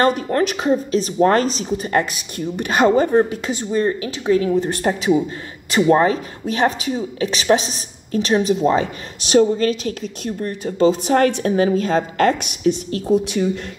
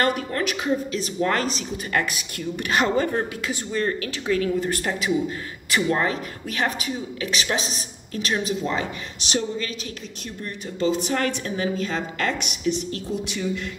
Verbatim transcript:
Now, the orange curve is y is equal to x cubed. However, because we're integrating with respect to, to y, we have to express this in terms of y. So we're going to take the cube root of both sides, and then we have x is equal to